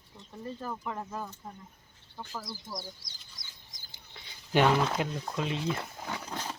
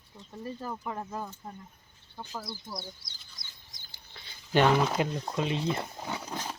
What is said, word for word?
તો તો લઈ જવો પડે દવાખાને કપાળ ઉભો રહે આમાં કેટલું ખોલી ગયું